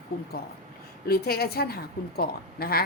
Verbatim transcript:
คุณก่อนหรือ take action หาคุณก่อนนะคะ